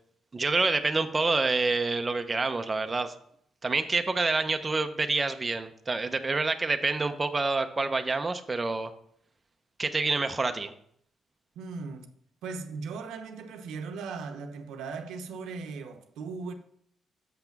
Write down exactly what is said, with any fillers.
Yo creo que depende un poco de lo que queramos, la verdad. También, ¿qué época del año tú verías bien? Ta- Es de- es verdad que depende un poco a cuál vayamos, pero ¿qué te viene mejor a ti? Hmm, pues yo realmente prefiero la, la temporada que es sobre octubre